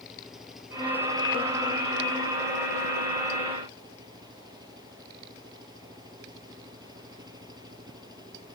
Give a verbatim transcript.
(no speech)